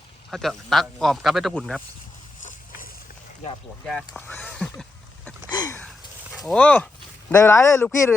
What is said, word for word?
เขาจะตักออมกลับไปตะปุ่นครับอย่าปวกยาโอ้ได้หลายเลยลูกพี่